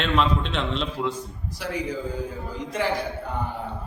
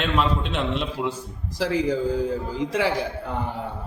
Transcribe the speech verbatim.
నేను ಮಾತು ಕೊಟ್ಟಿನಿ ಅದನ್ನೆಲ್ಲ ಪೂರೈಸ್ತೀನಿ ಸರ್. ಈಗ ಇದ್ರಾಗ